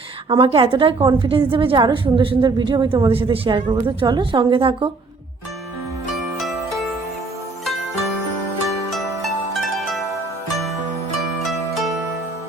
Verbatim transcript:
আমাকে এতটাই কনফিডেন্স দেবে যে আরও সুন্দর সুন্দর ভিডিও আমি তোমাদের সাথে শেয়ার করবো। তো চলো সঙ্গে থাকো।